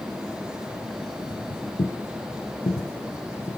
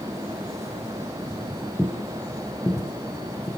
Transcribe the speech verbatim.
(no speech)